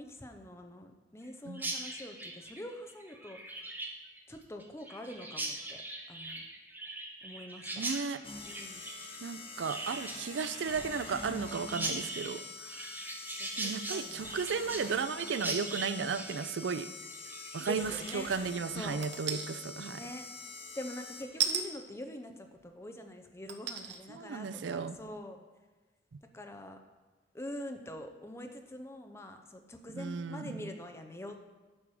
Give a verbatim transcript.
ミキさんのあの瞑想の話を聞いて、それを挟むとちょっと効果あるのかもってあの思いましたね。うん、なんかある気がしてるだけなのかあるのかわかんないですけど、やっぱり直前までドラマ見てるのが良くないんだなっていうのはすごいわかります、ね、共感できます。はい、ネットフリックスとか、はい、ね、でもなんか結局見るのって夜になっちゃうことが多いじゃないですか。夜ご飯食べながら。そうなんですよ。そうだからうーんと思いつつも、まあそう直前まで見るのはやめよう